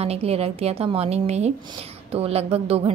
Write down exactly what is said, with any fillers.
आने के लिए रख दिया था मॉर्निंग में ही, तो लगभग दो घंटे